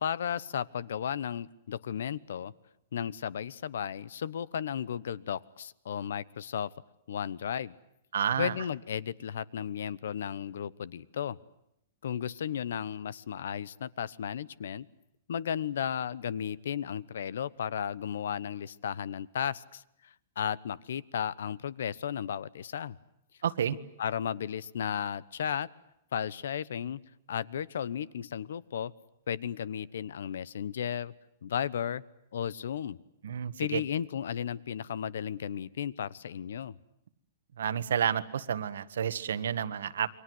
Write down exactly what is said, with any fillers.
Para sa paggawa ng dokumento ng sabay-sabay, subukan ang Google Docs o Microsoft OneDrive. Pwedeng Ah, mag-edit lahat ng miyembro ng grupo dito. Kung gusto nyo ng mas maayos na task management, maganda gamitin ang Trello para gumawa ng listahan ng tasks at makita ang progreso ng bawat isa. okay. Para mabilis na chat, file sharing, at virtual meetings ng grupo, pwedeng gamitin ang Messenger, Viber, o Zoom. Hmm, sige. Piliin kung alin ang pinakamadaling gamitin para sa inyo. Maraming salamat po sa mga suhestiyon niyo ng mga app.